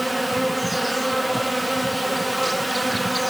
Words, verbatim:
(no speech)